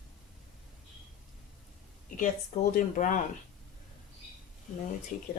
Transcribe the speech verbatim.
it gets golden brown. And then we take it